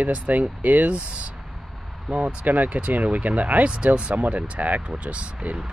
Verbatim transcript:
This thing is, well, it's gonna continue to weaken. The eye's still somewhat intact, which is in